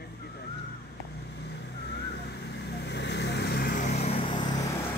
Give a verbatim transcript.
(no speech)